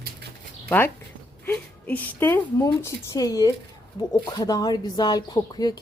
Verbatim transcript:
Bak. İşte mum çiçeği. Bu o kadar güzel kokuyor ki.